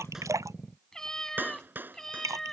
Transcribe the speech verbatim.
(no speech)